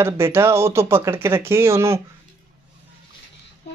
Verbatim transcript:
ਯਾਰ ਬੇਟਾ ਉਹ ਤੋਂ ਪਕੜ ਕੇ ਰੱਖੀ ਉਹਨੂੰ।